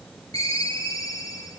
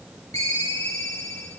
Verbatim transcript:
(no speech)